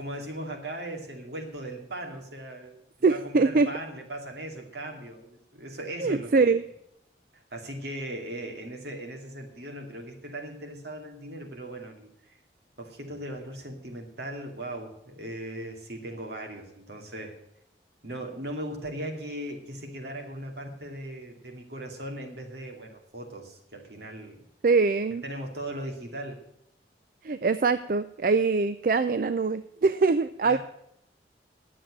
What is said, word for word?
como decimos acá, es el vuelto del pan, o sea, va a comprar pan, le pasan eso, el cambio, eso, eso es lo que... Sí. Así que eh, en, ese, en ese sentido no creo que esté tan interesado en el dinero, pero bueno, objetos de valor sentimental, wow, eh, sí tengo varios, entonces no, no me gustaría que, que se quedara con una parte de, de mi corazón en vez de, bueno, fotos, que al final Sí, tenemos todo lo digital. exacto. Ahí quedan en la nube. Ah,